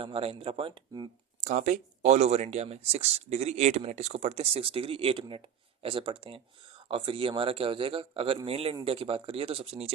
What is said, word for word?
हमारा इंदिरा पॉइंट कहाँ पे, ऑल ओवर इंडिया में सिक्स डिग्री एट मिनट, इसको पढ़ते हैं सिक्स डिग्री एट मिनट ऐसे पढ़ते हैं। और फिर ये हमारा क्या हो जाएगा, अगर मेनलैंड इंडिया की बात करिए तो सबसे नीचे